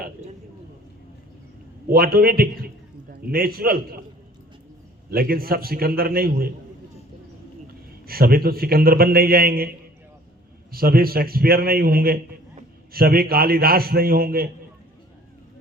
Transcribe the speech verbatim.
वो ऑटोमेटिक था, नेचुरल था। लेकिन सब सिकंदर नहीं हुए, सभी तो सिकंदर बन नहीं जाएंगे, सभी शेक्सपियर नहीं होंगे, सभी कालिदास नहीं होंगे।